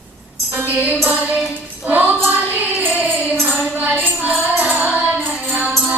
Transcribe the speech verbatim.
Bale, oh bale, har bale har.